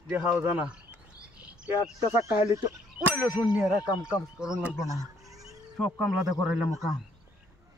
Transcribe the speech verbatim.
जे हाव जाना त्याचा कायले तो पहिलं सोडणे काम काम करून लागतो ना सब कामला तर करायला मग काम